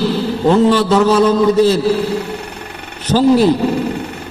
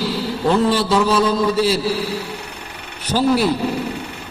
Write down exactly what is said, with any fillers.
অন্য ধর্মাবলম্বীদের সঙ্গী